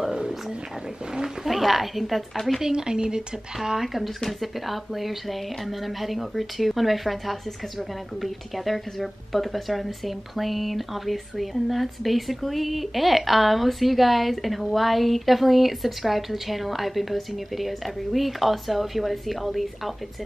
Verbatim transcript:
clothes and everything like that. But yeah, I think that's everything I needed to pack. I'm just gonna zip it up later today, and then I'm heading over to one of my friends' houses because we're gonna leave together because we're both of us are on the same plane, obviously. And that's basically it. Um, we'll see you guys in Hawaii. Definitely subscribe to the channel. I've been posting new videos every week. Also, if you want to see all these outfits in